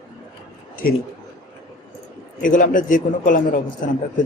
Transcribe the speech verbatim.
Three. এগুলো আমরা যে কোনো কলামের অবস্থান আমরা